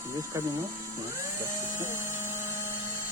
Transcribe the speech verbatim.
Есть камень?